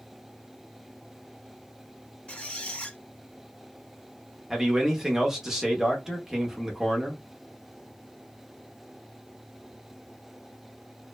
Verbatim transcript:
Have you anything else to say, Doctor? Came from the coroner.